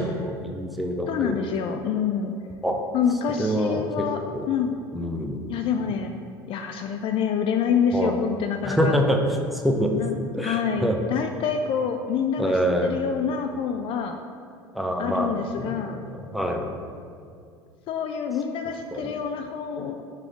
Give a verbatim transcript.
印税がそうなんですよ。うん。まあ、あ、それ昔は結はう構、ん。うん。いや、でもね、いや、それがね、売れないんですよ、本ってなかなか。はい。そうなんでなすね。はい。だいたいこう、みんなが知ってるようええな本はああ、あるんですまがあ、はい。そういうみんなが知ってるような本